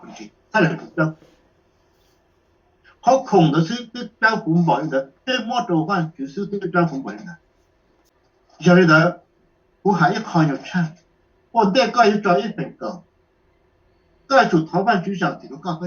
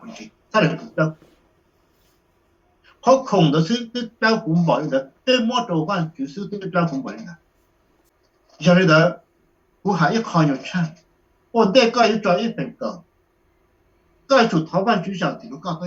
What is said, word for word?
ท่านเจ้าเขาคง的是对政府买的，对么做饭就是对政府买的。现在的我还一看有钱，我得该找一份的，该做台湾就想怎么搞。